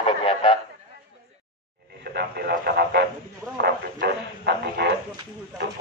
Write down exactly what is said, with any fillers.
Ternyata ini sedang dilaksanakan rapid test antigen tubuh.